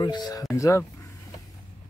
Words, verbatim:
Works, hands up.